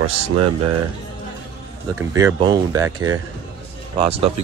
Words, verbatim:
More slim, man. Looking bare bone back here. A lot of stuff you